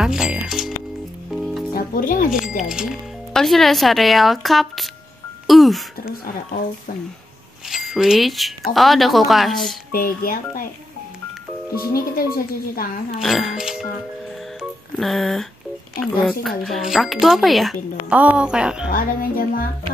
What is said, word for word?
lantai ya. Dapurnya nggak jadi-jadi. Oh, sini ada cereal cups. Uh. Terus ada oven. Fridge. Oven oh, ada kulkas. B G apa ya? Di sini kita bisa cuci tangan sama masak. Nah. Eh, enggak sih, nggak bisa. Rak itu apa ya? Oh, kayak. Oh, ada meja makan.